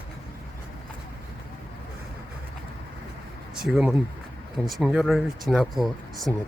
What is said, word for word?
지금은 동식로를 지나고 있습니다.